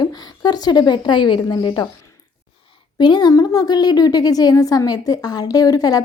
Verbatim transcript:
കുറച്ചുകൂടെ ബെറ്ററായി വരുന്നുണ്ട് കേട്ടോ. പിന്നെ നമ്മൾ മുകളിൽ ഡ്യൂട്ടിയൊക്കെ ചെയ്യുന്ന സമയത്ത് ആളുടെ ഒരു കലാ